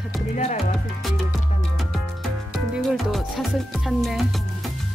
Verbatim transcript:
우리나라에 왔을 때 이걸 샀단다. 근데 이걸 또 샀, 샀네.